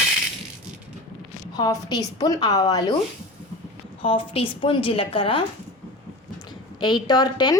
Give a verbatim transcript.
half tea spoon ఆవాలు, half tea spoon జీలకర్ర, eight are ten